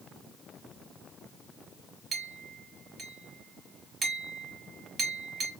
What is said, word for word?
(no speech)